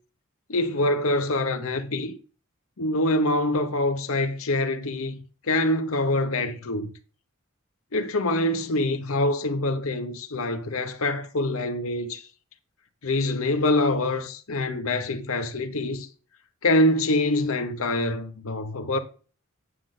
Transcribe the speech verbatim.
If workers are unhappy, no amount of outside charity can cover that truth. It reminds me how simple things like respectful language, reasonable hours, and basic facilities can change the entire mood of a work.